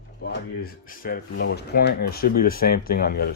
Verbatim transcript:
Body is set at the lowest point, and it should be the same thing on the other